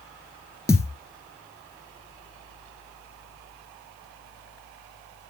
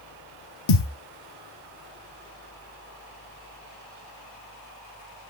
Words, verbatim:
(no speech)